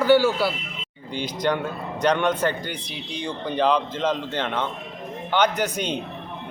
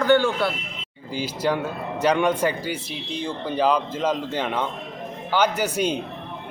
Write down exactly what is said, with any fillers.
ਦੇ ਲੋਕਾਂ ਨੂੰ। ਜਗਦੀਸ਼ ਚੰਦ, general secretary C T U Punjab ਜ਼ਿਲ੍ਹਾ ਲੁਧਿਆਣਾ। ਅੱਜ ਅਸੀਂ